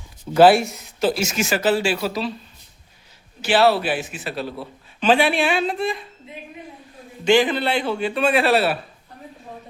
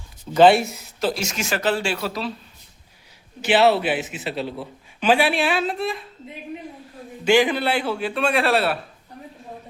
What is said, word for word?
Guys तो इसकी शक्ल देखो तुम, क्या हो गया इसकी शक्ल को? मजा नहीं आया ना तुझे? देखने लायक हो गई। देखने लायक हो गई। तुम्हें कैसा लगा?